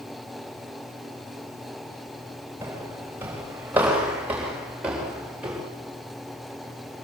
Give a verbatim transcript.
(no speech)